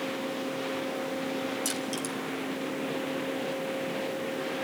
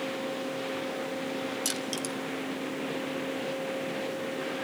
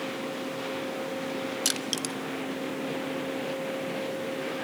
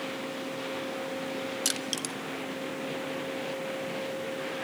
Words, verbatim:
(no speech)